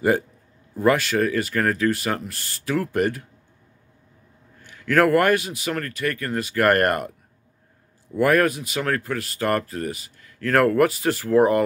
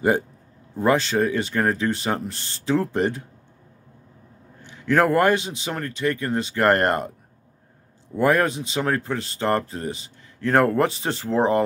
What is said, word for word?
that Russia is going to do something stupid. You know, why isn't somebody taking this guy out? Why hasn't somebody put a stop to this? You know, what's this war all